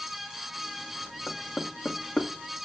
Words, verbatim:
(no speech)